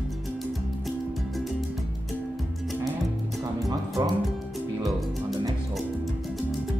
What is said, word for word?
and it's coming out from below on the next hole.